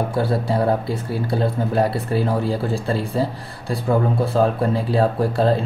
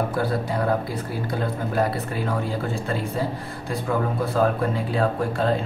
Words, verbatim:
आप कर सकते हैं। अगर आपकी स्क्रीन कलर्स में ब्लैक स्क्रीन हो रही है कुछ इस तरीके से, तो इस प्रॉब्लम को सॉल्व करने के लिए आपको एक कलर